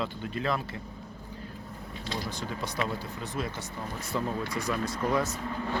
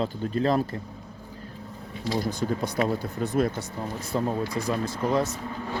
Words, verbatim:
До ділянки можна сюди поставити фрезу, яка становиться замість колес.